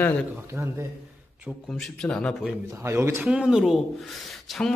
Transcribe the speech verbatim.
해야 될 것 같긴 한데 조금 쉽지는 않아 보입니다. 아, 여기 창문으로 창문